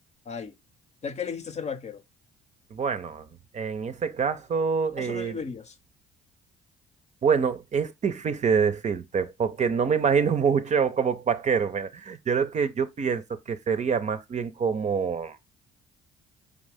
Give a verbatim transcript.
Ay, ya que elegiste ser vaquero, Bueno, en ese caso, ¿cómo eh, sobrevivirías? bueno, es difícil de decirte porque no me imagino mucho como vaquero. Mira. Yo lo que yo pienso que sería más bien como